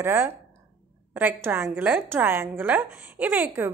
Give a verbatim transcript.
rectangle, triangle ഇവയൊക്കെ